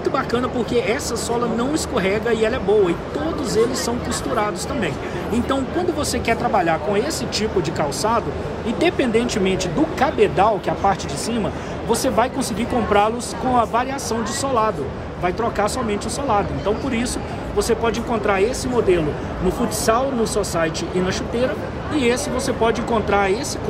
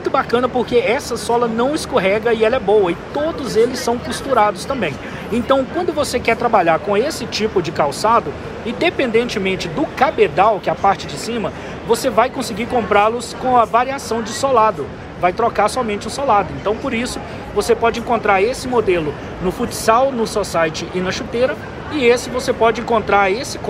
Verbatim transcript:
Muito bacana porque essa sola não escorrega e ela é boa, e todos eles são costurados também. Então, quando você quer trabalhar com esse tipo de calçado, independentemente do cabedal, que é a parte de cima, você vai conseguir comprá-los com a variação de solado, vai trocar somente o solado. Então, por isso, você pode encontrar esse modelo no futsal, no society e na chuteira, e esse você pode encontrar esse